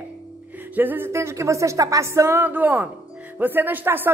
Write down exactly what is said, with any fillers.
Jesus entende o que você está passando, homem. Você não está só